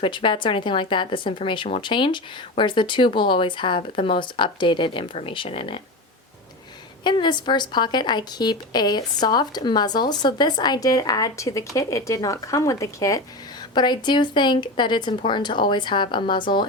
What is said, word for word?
switch vets or anything like that, this information will change, whereas the tube will always have the most updated information in it. In this first pocket, I keep a soft muzzle. So this I did add to the kit. It did not come with the kit, but I do think that it's important to always have a muzzle